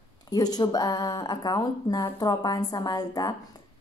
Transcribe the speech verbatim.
YouTube uh, account na Tropahan sa Malta.